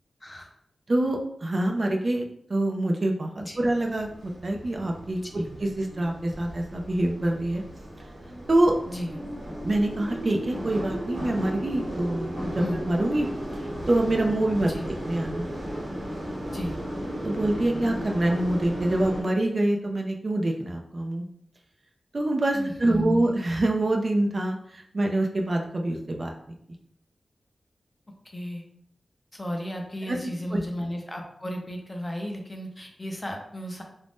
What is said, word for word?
तो हाँ, मर गए, तो मुझे बहुत जी। बुरा लगा, होता है कि आपकी जी। खुद की सिस्टर आपके साथ ऐसा बिहेव कर रही है। तो जी। मैंने कहा ठीक है, कोई बात नहीं, मैं मर गई तो जब मैं हुँ। मरूँगी तो मेरा मुँह भी मत जी। देखने आना। जी। तो बोलती है क्या करना है मुँह देख के, जब आप मर ही गए तो मैंने क्यों देखना है आपका मुँह? तो बस हुँ, वो हुँ। वो दिन था, मैंने उसके बाद कभी उससे बात नहीं की। ओके। सॉरी आपकी ये ऐसी चीज़ें कोई मुझे मैंने आपको रिपीट करवाई, लेकिन ये सा सा